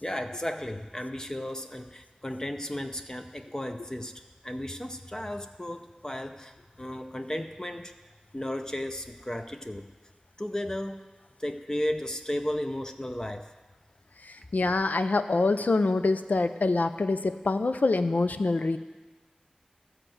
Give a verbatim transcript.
Yeah, exactly. Ambitious and contentment can coexist. Ambition drives growth while uh, contentment nurtures gratitude. Together, they create a stable emotional life. Yeah, I have also noticed that a laughter is a powerful emotional re-